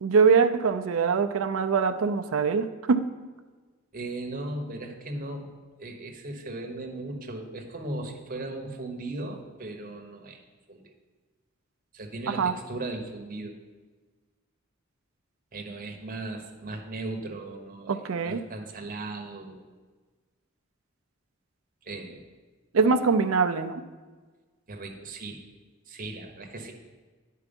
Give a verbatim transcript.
Yo hubiera considerado que era más barato el mozzarella. Eh, no, verás que no. E- ese se vende mucho. Es como si fuera un fundido, pero no es un fundido. O sea, tiene la Ajá. textura del fundido, pero es más, más neutro, no Ok. es, no es tan salado. Eh, Es más combinable, ¿no? Qué rico. Sí, sí, la verdad es que sí.